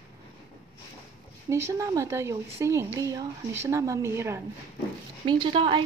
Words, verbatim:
你是那么的有吸引力哦，你是那么迷人，明知道爱